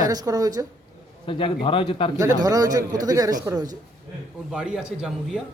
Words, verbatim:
Arrest করা হয়েছে? Sir যাকে ধরা হয়েছে তার যাকে ধরা হয়েছে কোথা থেকে অ্যারেস্ট করা হয়েছে? ওর বাড়ি আছে জামুরিয়া।